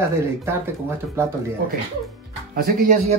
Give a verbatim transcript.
deleitarte con este plato al día. Ok. Así que ya,